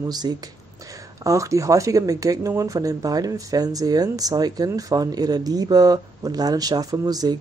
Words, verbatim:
Musik. Auch die häufigen Begegnungen von den beiden im Fernsehen zeugen von ihrer Liebe und Leidenschaft für Musik.